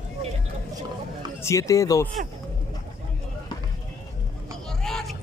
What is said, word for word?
siete dos.